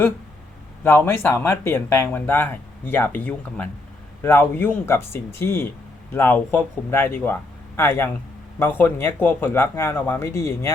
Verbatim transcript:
เราไม่สามารถเปลี่ยนแปลงมันได้อย่าไปยุ่งกับมันเรายุ่งกับสิ่งที่เราควบคุมได้ดีกว่าอ่ะอย่างบางคนอย่างเงี้ยกลัวผลลัพธ์งานออกมาไม่ดีอย่างเงี้ย